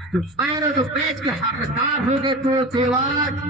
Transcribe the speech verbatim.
आएर जो मैच के हकदार होंगे तो सेवाग